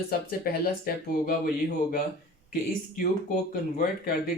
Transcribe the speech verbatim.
सबसे पहला स्टेप होगा वो ये होगा कि इस क्यूब को कन्वर्ट कर दे